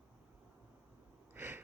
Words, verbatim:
(no speech)